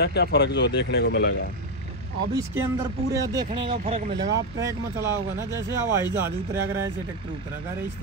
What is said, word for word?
क्या फर्क जो देखने को मिलेगा? अब इसके अंदर पूरे देखने का फर्क मिलेगा। आप ट्रैक में चलाओगे ना, जैसे हवाई जहाज उतरेगा ऐसे ट्रैक्टर उतरेगा।